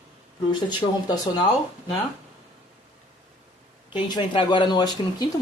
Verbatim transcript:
para o estatística computacional, né? Que a gente vai entrar agora no, acho que no quinto